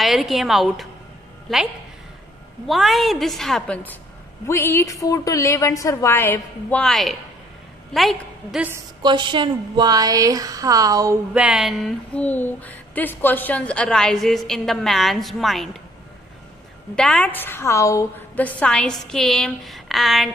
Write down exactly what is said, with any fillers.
fire came out. Like, why this happens? We eat food to live and survive. Why? Like this question, why, how, when, who, these questions arises in the man's mind. That's how the science came, and